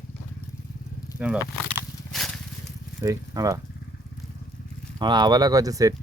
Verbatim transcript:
ഇതുണ്ടോ ഏയ് ആടാ നമ്മൾ അവലൊക്കെ വെച്ച് സെറ്റ്